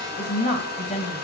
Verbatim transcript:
is not redundant.